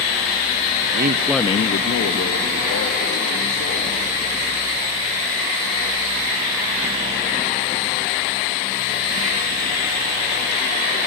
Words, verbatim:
Wayne Fleming with more.